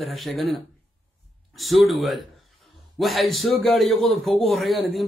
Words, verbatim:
ha sheeganina soo dhawaada waxa ay soo gaarayay qodobka ugu horeeyaan